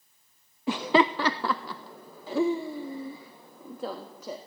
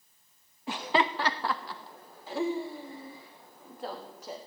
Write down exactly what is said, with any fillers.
Don't.